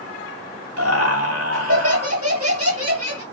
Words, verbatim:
(no speech)